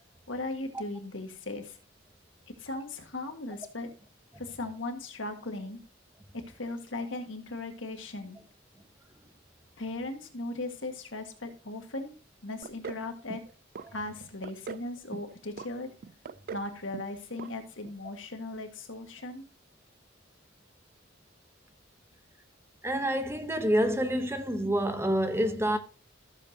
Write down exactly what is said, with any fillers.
What are you doing these days? It sounds harmless, but for someone struggling, it feels like an interrogation. Parents notice this stress but often misinterpret it as laziness or attitude, not realizing it's emotional exhaustion. And I think the real solution wa- uh, is that